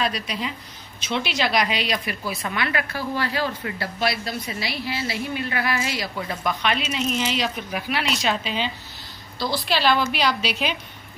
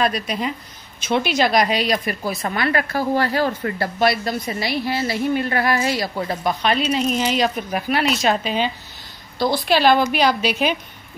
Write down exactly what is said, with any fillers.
देते हैं। छोटी जगह है या फिर कोई सामान रखा हुआ है और फिर डब्बा एकदम से नहीं है, नहीं मिल रहा है, या कोई डब्बा खाली नहीं है, या फिर रखना नहीं चाहते हैं, तो उसके अलावा भी आप देखें